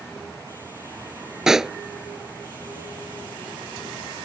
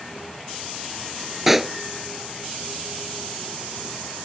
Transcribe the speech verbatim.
(no speech)